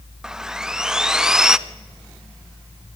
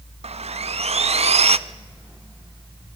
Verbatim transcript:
(no speech)